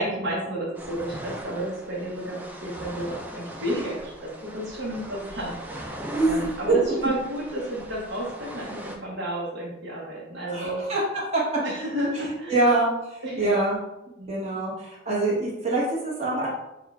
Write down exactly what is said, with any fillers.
eigentlich meinst nur, dass es so 'n Stress, aber das ist bei dir sogar noch viel wenn du eigentlich weniger gestresst bist. Das ist schon interessant. Ähm, aber das ist schon mal gut, dass wir das rausfinden, dann können wir von da aus irgendwie arbeiten. Also Ja, ja, Mhm. genau. Also, i vielleicht ist es auch